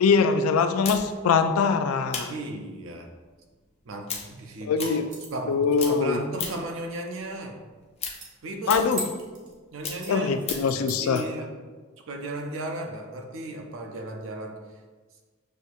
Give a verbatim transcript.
Iya, nggak bisa langsung Mas, perantara. Iya. Nah, di sini nggak oh, berantem sama nyonyanya. Ribet. Aduh, nyonyanya itu susah. Iya. Suka jalan-jalan, nggak ngerti apa jalan-jalan